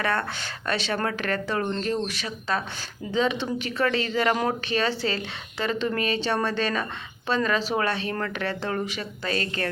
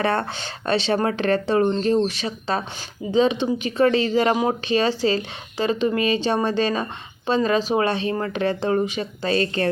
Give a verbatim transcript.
अशा मटऱ्या तळून घेऊ शकता. जर तुमची कढई जरा मोठी असेल तर तुम्ही याच्यामध्ये ना पंधरा सोळाही मटऱ्या तळू शकता एका